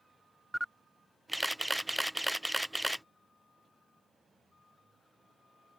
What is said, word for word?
(no speech)